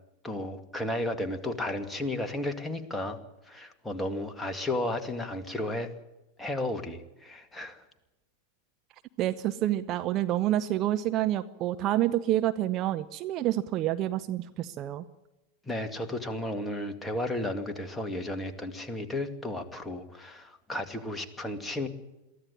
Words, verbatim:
또 그 나이가 되면 또 다른 취미가 생길 테니까 어, 너무 아쉬워하지는 않기로 해, 해요, 우리. 네, 좋습니다. 오늘 너무나 즐거운 시간이었고, 다음에 또 기회가 되면 이 취미에 대해서 더 이야기해봤으면 좋겠어요. 네, 저도 정말 오늘 대화를 나누게 돼서 예전에 했던 취미들 또 앞으로 가지고 싶은 취미